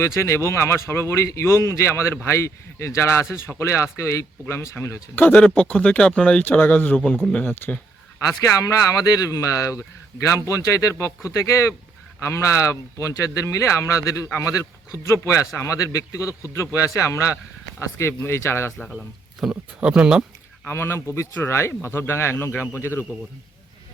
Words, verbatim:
হয়েছেন এবং আমার সর্বোপরি ইয়ং যে আমাদের ভাই যারা আছে সকলে আজকে এই প্রোগ্রামে সামিল হয়েছেন। কাদের পক্ষ থেকে আপনারা এই চারা গাছ রোপণ করলেন আজকে? আজকে আমরা আমাদের গ্রাম পঞ্চায়েতের পক্ষ থেকে আমরা পঞ্চায়েতদের মিলে আমাদের আমাদের ক্ষুদ্র প্রয়াস আমাদের ব্যক্তিগত ক্ষুদ্র প্রয়াসে আমরা আজকে এই চারা গাছ লাগালাম। ধন্যবাদ। আপনার নাম? আমার নাম পবিত্র রায়, মাধবডাঙ্গা এক নং গ্রাম পঞ্চায়েতের উপপ্রধান।